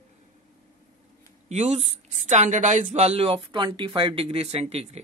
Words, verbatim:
Use standardized value of twenty-five degrees centigrade.